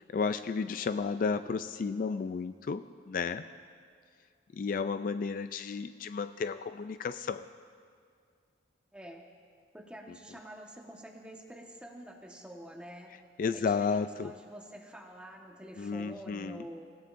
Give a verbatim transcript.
Eu acho que videochamada aproxima muito, né, e é uma maneira de de manter a comunicação. É, porque a Uhum. videochamada você consegue ver a expressão da pessoa, né. É diferente só Exato. de você falar no telefone Uhum. ou